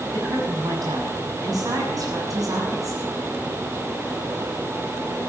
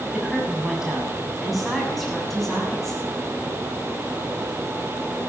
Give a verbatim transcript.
The curtain went up, and Cyrus rubbed his eyes.